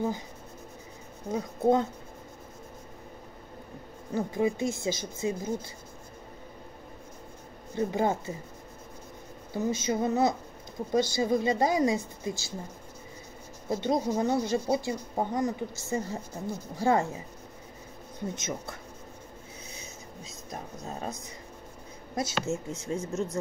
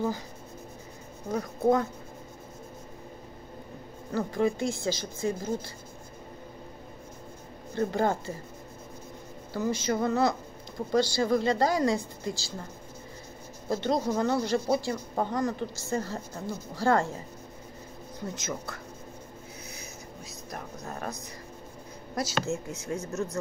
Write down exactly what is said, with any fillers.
легко, ну, пройтися, щоб цей бруд прибрати. Тому що воно, по-перше, виглядає неестетично, по-друге, воно вже потім погано тут все, ну, грає, смичок. Ось так зараз. Бачите, якийсь весь бруд